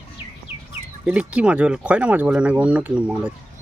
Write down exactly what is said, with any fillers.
এটা কি মাছ বলে? খয়না মাছ বলে নাকি অন্য কোনো মাছ?